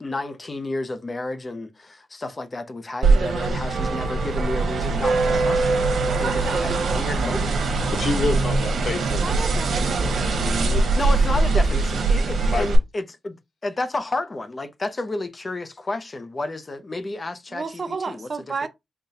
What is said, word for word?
nineteen years of marriage and stuff like that that we've had together, and how she's never given me a reason not to trust her. But you will talk about faithfulness. No, it's not a definition. It, it, and it's it, that's a hard one. Like, that's a really curious question. What is the, maybe ask ChatGPT. Well, so hold on. What's so the difference?